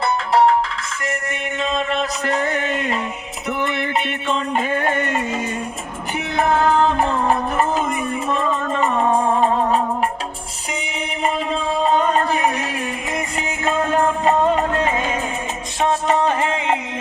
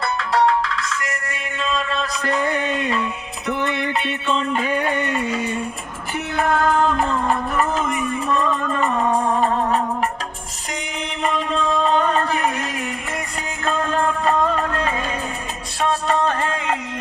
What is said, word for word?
সেই দুইটি কণ্ঠে ছিলাম দুই মন, সেই মন আজি মিশি গলা পরে শত